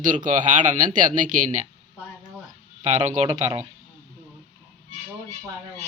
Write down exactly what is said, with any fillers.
ದುರ್ಗೋ ಹಾಡನ್ನಂತೆ ಅದನ್ನ ಕೇಳ್ಯ ಪಾರವ ಪಾರವ ಗೌಡ ಪಾರವ